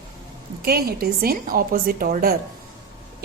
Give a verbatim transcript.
Okay, it is in opposite order.